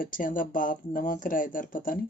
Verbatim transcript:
ਬੱਚਿਆਂ ਦਾ ਬਾਪ ਨਵਾਂ ਕਿਰਾਏਦਾਰ ਪਤਾ ਨਹੀਂ